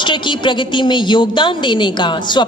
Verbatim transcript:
राष्ट्र की प्रगति में योगदान देने का स्वप्न